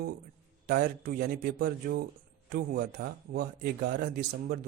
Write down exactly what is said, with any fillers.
tier two यानी paper जो to हुआ था वह ग्यारह दिसंबर